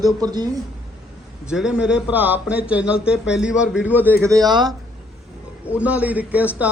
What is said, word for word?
ਦੇ ਉੱਪਰ ਜੀ ਜਿਹੜੇ ਮੇਰੇ ਭਰਾ ਆਪਣੇ ਚੈਨਲ ਤੇ ਪਹਿਲੀ ਵਾਰ ਵੀਡੀਓ ਦੇਖਦੇ ਆ ਉਹਨਾਂ ਲਈ ਰਿਕਵੈਸਟ ਆ